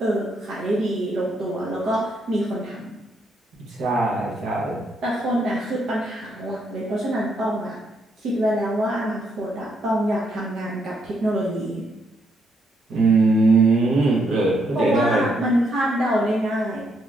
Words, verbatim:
เออขายได้ดีลงตัวแล้วก็มีคนทำใช่ใช่แต่คนเนี่ยคือปัญหาหลักเลยเพราะฉะนั้นต้องอะคิดไว้แล้วว่าอนาคตอะต้องอยากทำงานกับเทคโนโลยีอืมเออเพราะว่ามันคาดเดาได้ง่าย